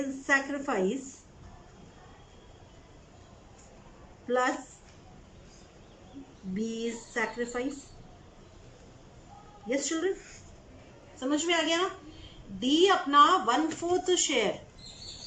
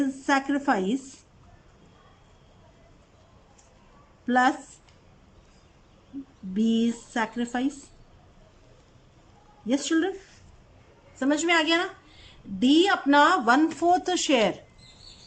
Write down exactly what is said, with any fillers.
sacrifice plus B is sacrifice. Yes children, समझ में आ गया ना. D अपना वन फोर्थ शेयर